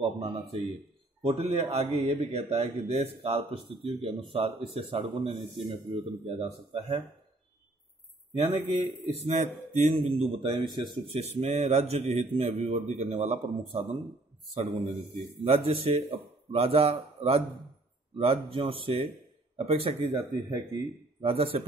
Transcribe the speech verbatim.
अपनाना चाहिए। कौटिल्य आगे ये भी कहता है कि देश काल परिस्थितियों के अनुसार इसे षड्गुण्य नीति में परिवर्तन किया जा सकता है। यानी कि इसने तीन बिंदु बताए विशेष रूप से। इसमें राज्य के हित में अभिवृद्धि करने वाला प्रमुख साधन षड्गुण्य नीति। राज्य से राजा राज राज्यों से अपेक्षा की जाती है कि राजा से